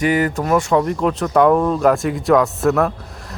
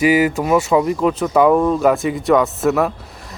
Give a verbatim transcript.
যে তোমরা সবই করছো তাও গাছে কিছু আসছে না।